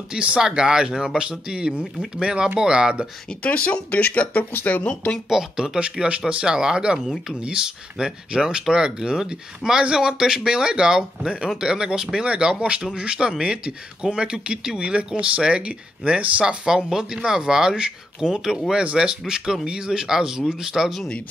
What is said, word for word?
sagaz, né? Bastante, muito, muito bem elaborada. Então esse é um trecho que até eu considero não tão importante. Eu acho que a história se alarga muito nisso, né? Já é uma história grande, mas é um trecho bem legal, né? É um, é um negócio bem legal, mostrando justamente como é que o Kit Wheeler consegue, né, safar um bando de navalhos contra o exército dos camisas azuis dos Estados Unidos.